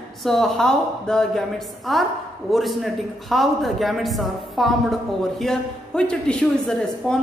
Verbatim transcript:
So how the gametes are originating, how the gametes are formed over here, which tissue is the responsible